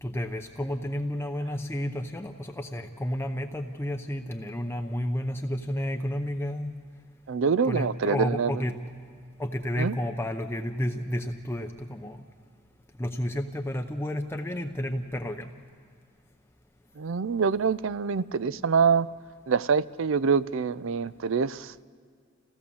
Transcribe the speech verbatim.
¿Tú te ves como teniendo una buena situación? O, o sea, ¿es como una meta tuya así tener una muy buena situación económica? Yo creo Por que me el- gustaría o, tener... o que, o que te den ¿Mm? como para lo que di- di- dices tú de esto, como lo suficiente para tú poder estar bien y tener un perro bien. Mm, Yo creo que me interesa más, ya sabes que yo creo que mi interés